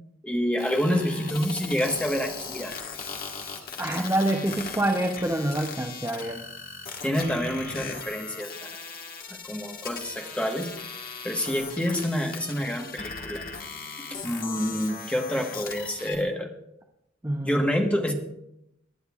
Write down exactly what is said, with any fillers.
Y algunas viejitas, no sé si llegaste a ver Akira. Ah, dale, sí sé cuál es, pero no lo alcancé a ver. Tiene también muchas referencias a, a como cosas actuales. Pero sí, Akira es una, es una gran película. Mm, ¿Qué otra podría ser? Mm. Your Name, ¿tú, es,